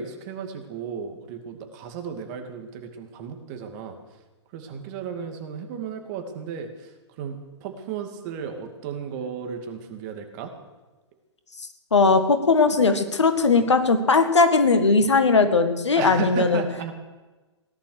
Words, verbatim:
익숙해가지고 그리고 나- 가사도 내가 알기로는 되게 좀 반복되잖아. 그래서 장기자랑에서는 해볼만 할 것 같은데 그럼 퍼포먼스를 어떤 거를 좀 준비해야 될까? 어, 퍼포먼스는 역시 트로트니까 좀 반짝이는 의상이라든지 아니면은